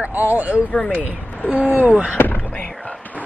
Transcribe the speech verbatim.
all over me. Ooh, put my hair up.